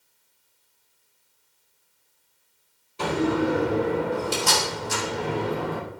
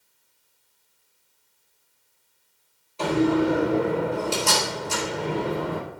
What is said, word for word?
(no speech)